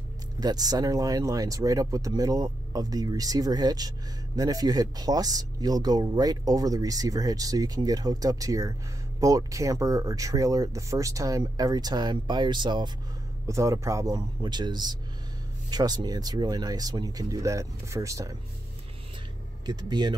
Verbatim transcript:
that center line lines right up with the middle of the receiver hitch. Then if you hit plus, you'll go right over the receiver hitch, so you can get hooked up to your boat, camper, or trailer the first time, every time, by yourself, without a problem, which is, trust me, it's really nice when you can do that the first time. Get the B N